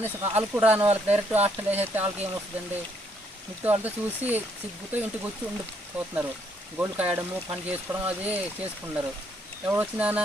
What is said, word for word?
వాళ్ళకు రాని వాళ్ళకి డైరెక్ట్ హాస్టల్ వేసేస్తే వాళ్ళకి ఏమొస్తుందండి? మిగతా వాళ్ళతో చూసి సిగ్గుతో ఇంటికి వచ్చి ఉండిపోతున్నారు. గోల్డ్ కాయడము, పని చేసుకోవడం అది చేసుకున్నారు. ఎవరు వచ్చినా